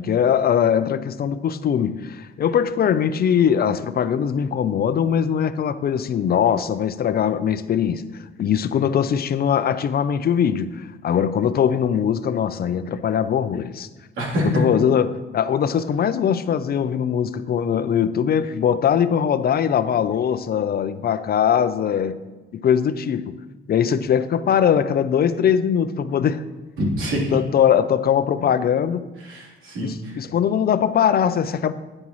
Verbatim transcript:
que é a, entra a questão do costume. Eu, particularmente, as propagandas me incomodam, mas não é aquela coisa assim, nossa, vai estragar a minha experiência. Isso quando eu estou assistindo ativamente o vídeo. Agora, quando eu estou ouvindo música, nossa, aí atrapalhava horrores. Eu tô fazendo, uma das coisas que eu mais gosto de fazer ouvindo música no YouTube é botar ali para rodar e lavar a louça, limpar a casa e coisas do tipo. E aí, se eu tiver que ficar parando a cada dois, três minutos para poder to- tocar uma propaganda, isso, isso quando não dá para parar, você, você acaba